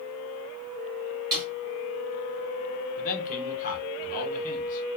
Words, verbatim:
And then came the cock with all the hens.